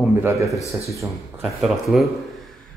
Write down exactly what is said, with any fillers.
On mi radioator sesiun qattaratlı